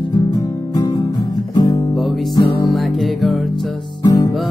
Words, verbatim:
भविष्यमा के गर्छस्